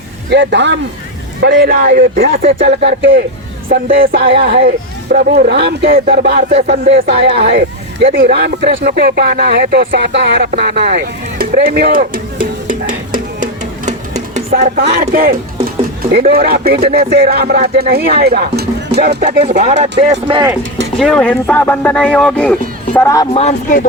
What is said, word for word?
ये धाम बड़ेला अयोध्या से चल करके संदेश आया है, प्रभु राम के दरबार से संदेश आया है। यदि राम कृष्ण को पाना है तो शाकाहार अपनाना है। प्रेमियों, सरकार के ढिंढोरा पीटने से राम राज्य नहीं आएगा। जब तक इस भारत देश में जीव हिंसा बंद नहीं होगी, शराब मांस की